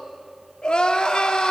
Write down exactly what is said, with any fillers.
(no speech)